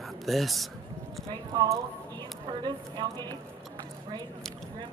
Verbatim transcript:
Got this. Great calls, Ian Curtis, Elgate. Great.